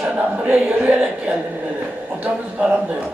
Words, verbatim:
Ben buraya yürüyerek geldim dedi. Otobüs param da yok.